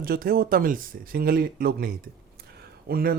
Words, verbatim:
जो थे वो तमिल से, सिंघली लोग नहीं थे। उन्होंने